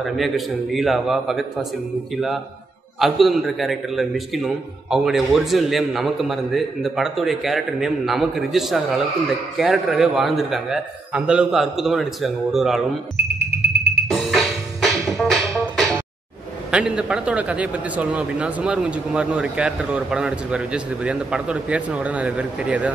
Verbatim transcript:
ரம்யா கிருஷ்ணன் லீலாவா, ஃபகத் ஃபாசில் முகிலா, அற்புதம் என்ற கேரக்டரில் மிஷ்கினும் அவங்களுடைய ஒரிஜினல் நேம் நமக்கு மறந்து இந்த படத்துடைய கேரக்டர் நேம் நமக்கு ரிஜிஸ்டர் ஆகிற அளவுக்கு இந்த கேரக்டராகவே வாழ்ந்துருக்காங்க. அந்தளவுக்கு அற்புதமாக நடிச்சிருக்காங்க ஒரு ஒரு ஆளும். அண்ட் இந்த படத்தோட கதையை பற்றி சொல்லணும் அப்படின்னா, சுமார் முஞ்சி குமார்னு ஒரு கேரக்டர் ஒரு படம் நடிச்சிருப்பார் விஜய் சேதுபதி. அந்த படத்தோட பேர் சொன்ன கூட நிறைய பேருக்கு தெரியாது.